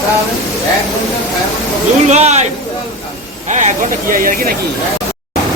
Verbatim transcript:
ভাই হ্যাঁ এক ঘন্টা কি আর কি নাকি